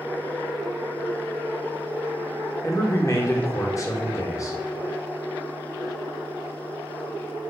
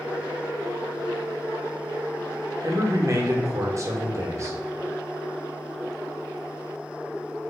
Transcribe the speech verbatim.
Edward remained in Cork several days.